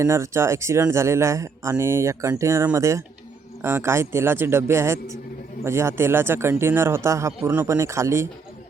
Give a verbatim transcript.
कंटेनरचा accident झालेला आहे आणि या कंटेनरमध्ये काही तेलाचे डबे आहेत. म्हणजे हा तेलाचा कंटेनर होता, हा पूर्णपणे खाली